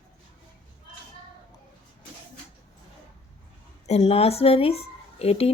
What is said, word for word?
And last one is eighteen